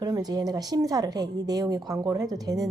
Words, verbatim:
그러면 이제 얘네가 심사를 해. 이 내용에 광고를 해도 되는